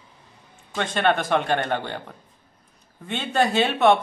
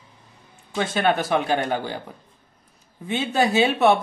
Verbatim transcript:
Question आता solve करायला लागूया आपण. With the help of